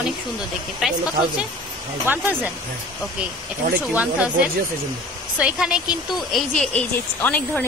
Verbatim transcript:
অনেক সুন্দর দেখতে। প্রাইস কত হচ্ছে? One thousand. ওকে, এটা হচ্ছে ওয়ান থাউজেন্ড। সো এখানে কিন্তু এই যে এই যে অনেক ধরনের